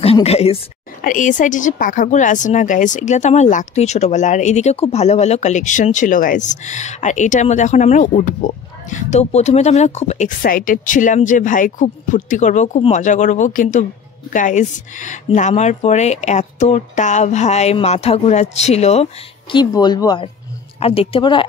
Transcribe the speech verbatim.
গান গাইস। আর এই সাইডে যে পাখাগুলো আছে না গাইস, এগুলো তো আমার লাগতোই ছোটোবেলা। আর এইদিকে খুব ভালো ভালো কালেকশন ছিল গাইস। আর এটার মধ্যে এখন আমরা উঠবো। তো প্রথমে তো আমরা খুব এক্সাইটেড ছিলাম যে ভাই খুব ফুর্তি করব, খুব মজা করব, কিন্তু গাইস নামার পরে এতটা ভাই মাথা ঘোরাচ্ছিল কি বলবো। আর আর দেখতে পারো